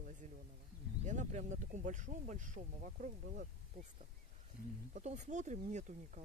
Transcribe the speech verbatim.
зеленого. Mm-hmm. И она прям на таком большом-большом, а вокруг было пусто. Mm-hmm. Потом смотрим, нету никого.